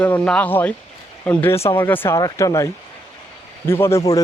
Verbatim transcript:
যেন না হয়, কারণ ড্রেস আমার কাছে আর একটা নাই, বিপদে পড়ে